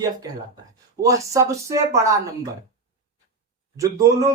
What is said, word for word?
F कहलाता है। वह सबसे बड़ा नंबर जो दोनों